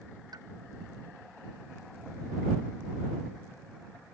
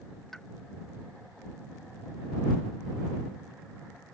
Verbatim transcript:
(no speech)